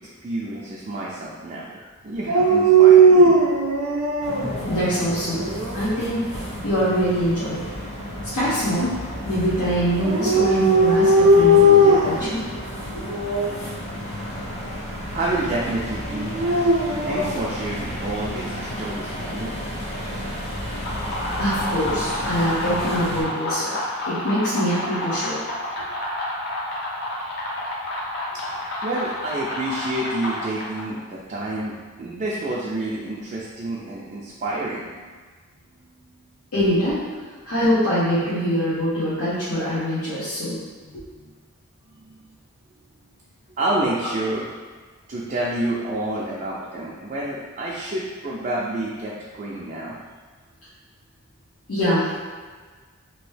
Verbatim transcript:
experiences myself now. You have inspired me. That's awesome. I think you are really enjoy. Start small. Maybe try a new story for us to action. I will definitely do. Thanks for sharing all these stories with me. Of course, I am talking about this. It makes me happy to share. Well, I appreciate you taking the time. This was really interesting and inspiring. Anytime. I hope I get to hear about your cultural adventures soon. I'll make sure to tell you all about them. Well, I should probably get going now. Yeah,